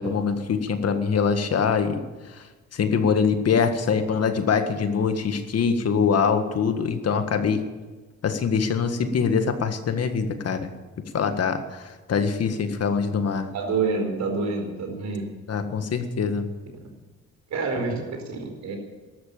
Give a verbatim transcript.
o momento que eu tinha para me relaxar e sempre morei ali perto, saía para andar de bike de noite, skate, luau, tudo. Então eu acabei, assim, deixando se perder essa parte da minha vida, cara. Vou te falar, tá, tá difícil hein, ficar longe do Tá mar. doendo, tá doendo, tá doendo. Ah, com certeza. Cara, mas tipo assim, é.